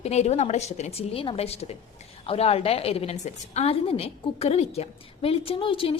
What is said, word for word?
പിന്നെ എരിവ് നമ്മുടെ ഇഷ്ടത്തിന്, ചില്ലി നമ്മുടെ ഇഷ്ടത്തിന്, ഒരാളുടെ എരിവിനനുസരിച്ച്. ആദ്യം തന്നെ കുക്കർ വെക്കാം. വെളിച്ചെണ്ണ ഒഴിച്ചതിന്